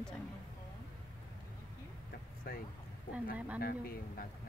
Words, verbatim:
chẳng cặp xây anh lại bán vô